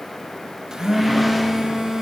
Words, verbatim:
(no speech)